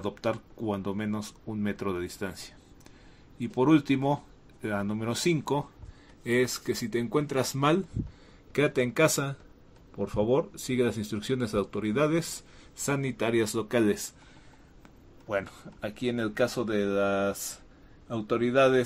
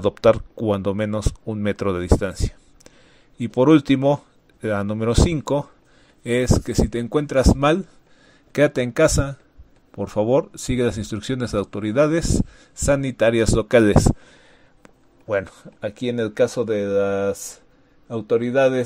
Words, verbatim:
adoptar cuando menos un metro de distancia. Y por último, la número cinco, es que si te encuentras mal, quédate en casa. Por favor, sigue las instrucciones de autoridades sanitarias locales. Bueno, aquí en el caso de las autoridades